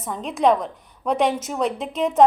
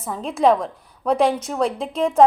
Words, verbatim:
सांगितल्यावर व त्यांची वैद्यकीय